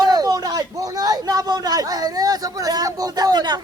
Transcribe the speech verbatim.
বউ নাই বউ নাই না বউ নাই আরে সব বউ